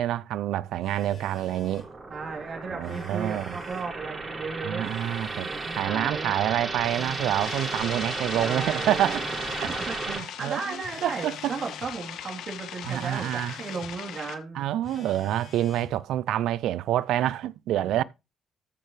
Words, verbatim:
เนาะทำแบบสายงานเดียวกันอะไรอย่างนี้ใช่งานที่แบบมีเอคุยกับอนอกๆอะไรอย่างเงี้ยอ่าขายน้ำขายอะไรไปนะเผื่อเอาส้มตำคุณแอกไปลงเลย อ่ะได้ได้ได้ถ้าแบบถ้าผมทำเป็นประเด็นกันได้ผมจะให้ลงเรื่องกันเออเออกินไปจบส้มตำไปเขียนโค้ดไปนะเดือดเลยนะ